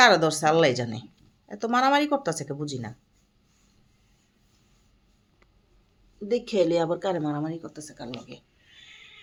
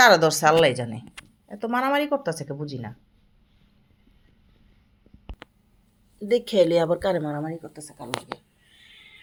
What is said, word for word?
কারা ধরছে আল্লাহ জানে, এত মারামারি করতেছে কে বুঝি না। দেখে এলে আবার কারে মারামারি করতেছে কার লগে।